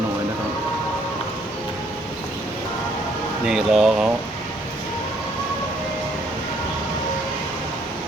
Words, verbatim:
หน่อยนะครับนี่รอเขา